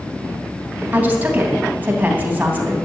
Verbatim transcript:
I just took it, said Patsy saucily.